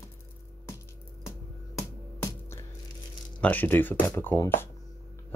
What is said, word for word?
That should do for peppercorns.